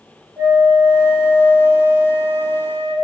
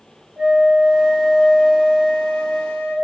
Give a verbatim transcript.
(no speech)